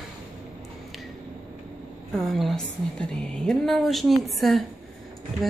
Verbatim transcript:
A vlastně tady je jedna ložnice, dvě